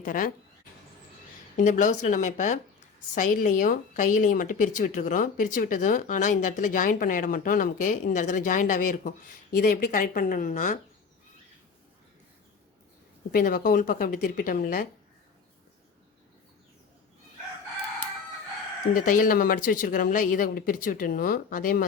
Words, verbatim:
தரேன். இந்த ப்ளவுஸில் நம்ம இப்போ சைட்லேயும் கையிலையும் மட்டும் பிரித்து விட்டுருக்குறோம். பிரித்து விட்டதும் ஆனால் இந்த இடத்துல ஜாயின் பண்ண இடம் மட்டும் நமக்கு இந்த இடத்துல ஜாயிண்டாகவே இருக்கும். இதை எப்படி கரெக்ட் பண்ணணும்னா, இப்போ இந்த பக்கம் உள் பக்கம் இப்படி திருப்பிட்டோம்ல, இந்த தையல் நம்ம மடித்து வச்சுருக்கிறோம்ல, இதை இப்படி பிரித்து விட்டுடணும். அதே மாதிரி